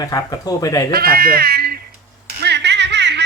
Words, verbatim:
นะครับกระโทรไปได้ด้วยครับเด้อเมื่อสังฆทาน